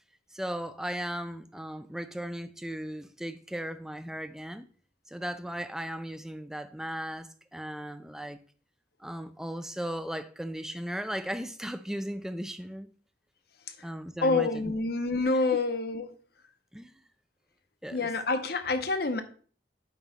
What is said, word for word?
So I am um, returning to take care of my hair again. So that's why I am using that mask and like um, also like conditioner. Like I stopped using conditioner. Um, so Oh imagine. no. Yeah, no, Yes. I can't. I can't imagine.